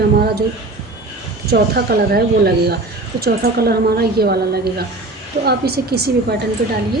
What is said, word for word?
हमारा जो चौथा कलर है वो लगेगा। तो चौथा कलर हमारा ये वाला लगेगा। तो आप इसे किसी भी पैटर्न पे डालिए।